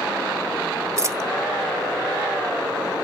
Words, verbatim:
(no speech)